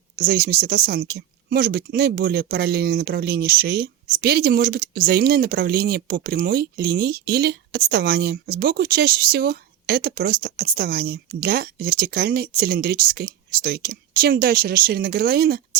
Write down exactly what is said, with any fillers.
в зависимости от осанки, может быть наиболее параллельное направление шеи. Спереди может быть взаимное направление по прямой линии или отставание. Сбоку чаще всего это просто отставание для вертикальной цилиндрической стойки. Чем дальше расширена горловина,